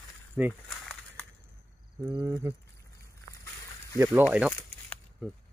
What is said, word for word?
นี่เรียบร้อยเนาะ